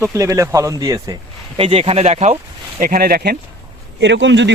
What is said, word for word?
মারাত্মক লেভেলে ফলন দিয়েছে। এই যে এখানে দেখাও, এখানে দেখেন এরকম যদি